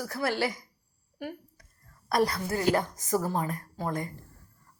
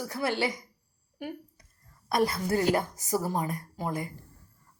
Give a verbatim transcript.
സുഖമല്ലേ? അൽഹംദുലില്ലാ സുഖമാണ് മോളെ.